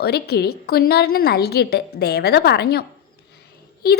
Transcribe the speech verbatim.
ഒരു കിഴി കുഞ്ഞോറിന് നൽകിയിട്ട് ദേവത പറഞ്ഞു,